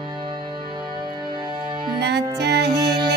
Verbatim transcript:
ना चाहे